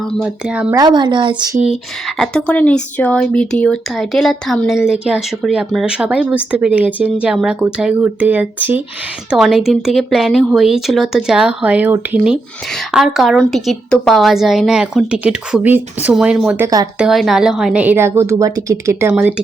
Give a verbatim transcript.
রহমতে আমরা ভালো আছি। এতক্ষণে নিশ্চয় ভিডিও টাইটেল আর থাম্বনেল দেখে আশা করি আপনারা সবাই বুঝতে পেরে গেছেন যে আমরা কোথায় ঘুরতে যাচ্ছি। তো অনেক দিন থেকে প্ল্যানিং হয়েই ছিল, তো যা হয়ে ওঠেনি। আর কারণ টিকিট তো পাওয়া যায় না, এখন টিকিট খুবই সময়ের মধ্যে কাটতে হয়, নাহলে হয় না। এর আগেও দুবার টিকিট কেটে আমাদের